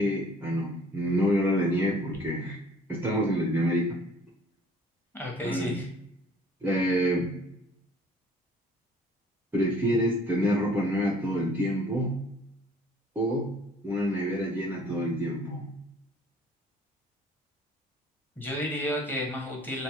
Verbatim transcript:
Eh, bueno, no voy a hablar de nieve porque estamos en Latinoamérica. Ok, sí. Ah, eh, ¿prefieres tener ropa nueva todo el tiempo o una nevera llena todo el tiempo? Yo diría que es más útil